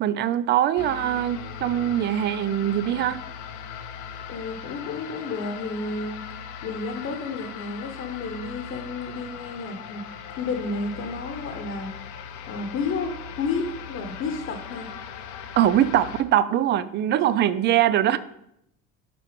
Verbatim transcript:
Mình ăn tối ờ, trong nhà hàng gì đi ha? Ừ, cũng cũng cũng được. Mình mình ăn tối trong nhà hàng, nó xong mình đi xem đi nghe nhạc cung đình này cho nó gọi là ờ, quý quý gọi là quý tộc ha. Ờ, quý tộc, quý tộc đúng rồi, rất là hoàng gia rồi đó.